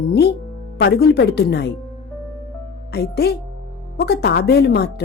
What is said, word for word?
అన్నీ పరుగులు పెడుతున్నాయి. అయితే ఒక తాబేలు మాత్రం